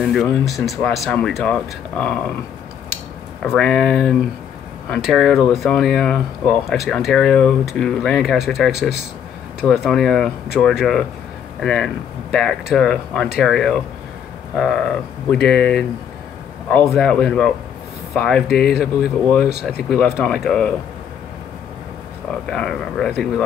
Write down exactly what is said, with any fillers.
Been doing since the last time we talked. Um, I've ran Ontario to Lithonia, well actually Ontario to Lancaster, Texas, to Lithonia, Georgia, and then back to Ontario. Uh, we did all of that within about five days, I believe it was. I think we left on like a, fuck, I don't remember, I think we left